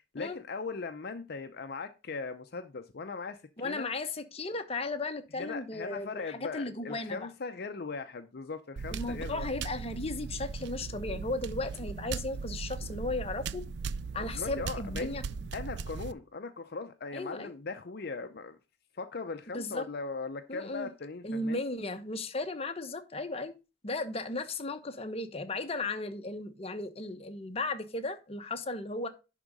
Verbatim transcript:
لكن مم. اول لما انت يبقى معاك مسدس وانا معايا وانا سكينه، معايا سكينة، تعالى بقى نتكلم هنا هنا ب- فرقت بالحاجات اللي بقى، جوانا بقى. الخمسه غير الواحد بالظبط، الخمسه غير الموضوع الواحد. هيبقى غريزي بشكل مش طبيعي. هو دلوقتي هيبقى عايز ينقذ الشخص اللي هو يعرفه على دلوقتي حساب اه بقيت الدنيا. انا القانون، انا ك- خلاص يا ايوه ايوه معلم، ده اخويا، ما- فكر بالخمسه بالظبط. ولا ولا الكام بقى م-م. التانيين، فاهماني؟ المية مش فارق معاه بالظبط. ايوه ايوه ده ده نفس موقف امريكا، بعيدا عن ال ال يعني ال ال بعد كده اللي حصل، اللي هو